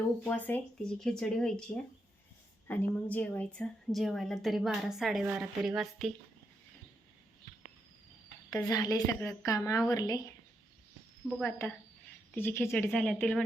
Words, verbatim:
उपवास आहे, तिची खिचडी व्हायची आहे आणि मग जेवायचं. जेवायला तरी बारा साडेबारा तरी वाजतील. तर झाले सगळं काम आवरले. बघू आता तिची खिचडी झाल्या तिला